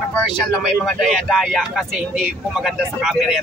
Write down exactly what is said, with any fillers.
Commercial na may mga daya-daya kasi hindi po maganda sa camera yan.